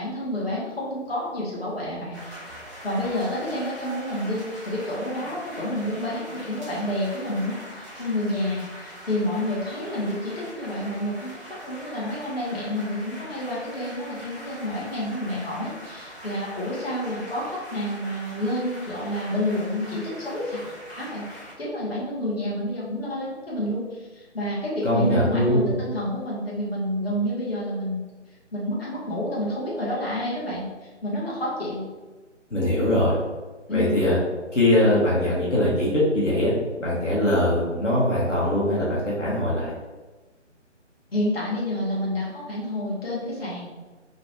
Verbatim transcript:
bản thân người bán không có nhiều sự bảo vệ bạn. Và bây giờ tới em ở trong cái mình đi thì cái chỗ đó, cái chỗ mình buôn bán, chỉ có bạn bè của mình á, xong người nhà thì mọi người thấy là mình chỉ trích như vậy, mọi người cũng thắc mắc cũng là mấy hôm nay mẹ mình cũng có hay qua cái game đó, thì cái hỏi mẹ mẹ hỏi là ủa sao thì có khách nào mà lên gọi là bình luận chỉ trích xấu xa á, chính là bản thân người nhà mình bây giờ cũng lo lắng cho mình luôn. Và cái việc này nó cũng ảnh hưởng đến tinh thần của mình, tại vì mình gần như bây giờ là mình mình mất ăn mất ngủ, là mình không biết người đó là ai đó bạn, mình rất là khó chịu. Mình hiểu rồi. Vậy thì, à, khi, a, bạn nhận những cái lời chỉ trích như vậy á, bạn sẽ lờ nó hoàn toàn luôn hay là bạn sẽ phản hồi lại? Hiện tại bây giờ là mình đã có phản hồi trên cái sàn